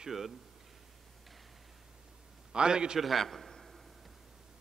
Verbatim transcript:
Should. I think it should happen.